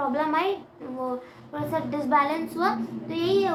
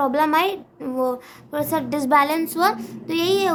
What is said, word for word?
problem आई, वो थोड़ा सा डिसबैलेंस हुआ, तो यही